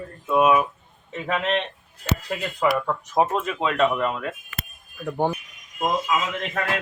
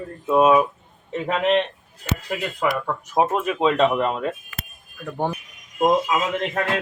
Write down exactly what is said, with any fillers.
তো এখানে এক থেকে ছয় অর্থাৎ ছোট যে কোয়েলটা হবে আমাদের এটা বন্ধ। তো আমাদের এখানে